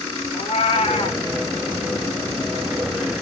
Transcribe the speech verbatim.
(no speech)